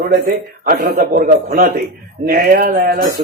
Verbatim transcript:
आठवड्याचे अठराचा पोरगा खुणाते न्यायालयाला